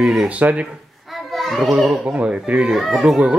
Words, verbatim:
Перевели в садик, в другую группу мы перевели в другую группу.